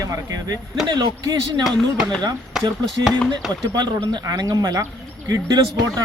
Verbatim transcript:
മറക്കരുത്. ഇതിൻ്റെ ലൊക്കേഷൻ ഞാൻ ഒന്നുകൂടി പറഞ്ഞുതരാം. ചെർപ്പളശ്ശേരിയിൽ നിന്ന് ഒറ്റപ്പാലം റോഡിൽ നിന്ന് ആനങ്ങമല കിഡിലെ സ്പോട്ടാണ്.